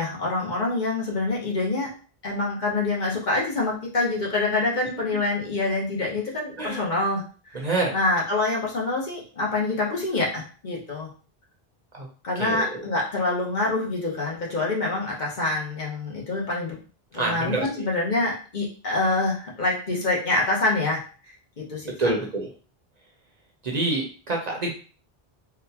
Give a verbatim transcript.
Nah, orang-orang yang sebenarnya idenya emang karena dia nggak suka aja sama kita gitu, kadang-kadang kan penilaian iya dan tidaknya itu kan personal. Bener. Nah, kalau yang personal sih ngapain kita pusing ya, gitu. Oke. Karena nggak terlalu ngaruh gitu kan, kecuali memang atasan yang itu paling Ah, berpengaruh bener kan sih. sebenarnya i eee, like dislike-nya atasan ya, gitu sih Kak. Betul betul. Jadi Kakak nih